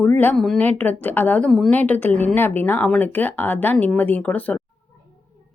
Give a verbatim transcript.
உள்ள முன்னேற்றத்து அதாவது முன்னேற்றத்தில் நின்ன அப்படின்னா அவனுக்கு அதான் நிம்மதின்னு கூட சொல்ல.